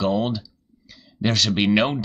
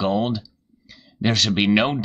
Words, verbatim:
gold. There should be no